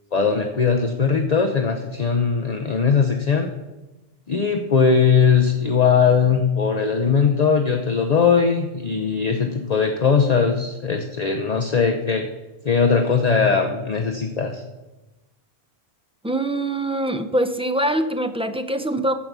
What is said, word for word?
a donde cuida a sus perritos, en la sección en en esa sección. Y, pues, igual por el alimento yo te lo doy y ese tipo de cosas, este, no sé qué qué otra cosa necesitas. Mm, pues igual que me platiques un poco